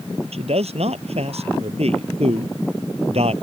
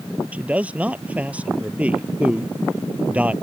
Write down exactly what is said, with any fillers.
She does not fasten her beak. Who dot